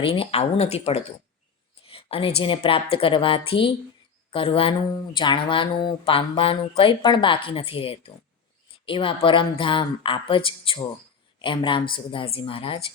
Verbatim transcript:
કરીને આવવું નથી પડતું. અને જેને પ્રાપ્ત કરવાથી કરવાનું, જાણવાનું, પામવાનું કંઈ પણ બાકી નથી રહેતું, એવા પરમધામ આપ જ છો, એમ રામ સુખદાસજી મહારાજ